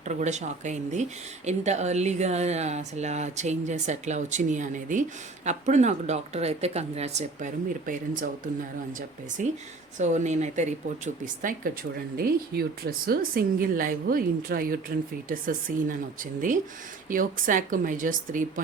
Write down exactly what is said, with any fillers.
Doctor కూడా shock అయింది ఎంత ఎర్లీగా అసలు చేంజెస్ ఎట్లా వచ్చినాయి అనేది. అప్పుడు నాకు డాక్టర్ అయితే కంగ్రాట్స్ చెప్పారు, మీరు పేరెంట్స్ అవుతున్నారు అని చెప్పేసి. సో నేనైతే రిపోర్ట్ చూపిస్తాను. ఇక్కడ చూడండి, uterus single live intra యూట్రన్ foetus scene అని వచ్చింది. యోక్ సాక్ మెజర్స్ త్రీ